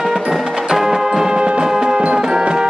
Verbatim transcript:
(no speech)